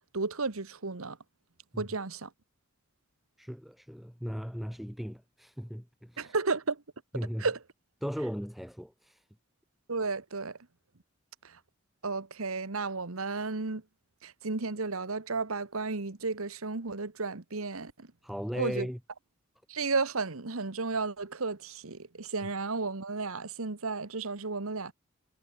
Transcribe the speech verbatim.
独特之处呢？会这样想。是的，是的，那那是一定的，都是我们的财富。对对，OK，那我们今天就聊到这儿吧。关于这个生活的转变，好我觉得嘞，是一个很很重要的课题。显然，我们俩现在至少是我们俩。